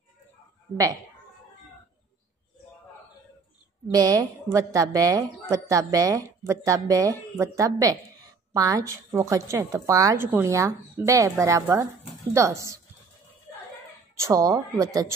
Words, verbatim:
બે બે વત્તા બે વત્તા બે વત્તા બે વત્તા બે પાંચ વખત છે તો પાંચ ગુણ્યા બે બરાબર દસ છ વત્તા